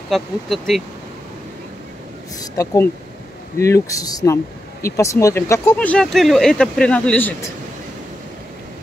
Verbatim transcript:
как будто ты в таком люксусном. И посмотрим, к какому же отелю это принадлежит.